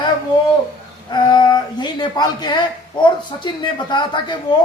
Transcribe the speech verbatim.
वो यही नेपाल के हैं। और सचिन ने बताया था कि वो